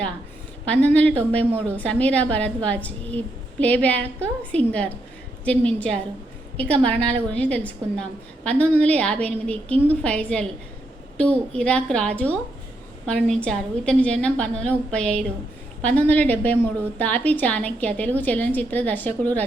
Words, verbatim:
పంతొమ్మిది వందల తొంభై మూడు సమీరా భరద్వాజ్ ఈ ప్లేబ్యాక్ సింగర్ జన్మించారు. ఇక మరణాల గురించి తెలుసుకుందాం. పంతొమ్మిది వందల యాభై ఎనిమిది కింగ్ ఫైజల్ టూ ఇరాక్ రాజు మరణించారు. ఇతని జన్మం పంతొమ్మిది వందల ముప్పై ఐదు. పంతొమ్మిది వందల డెబ్బై మూడు తాపి చాణక్య తెలుగు చలనచిత్ర దర్శకుడు